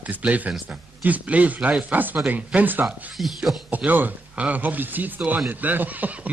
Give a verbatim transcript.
Displayfenster. Display, was für Ding? Fenster? Jo. Jo, hab ich zieh's da auch nicht, ne?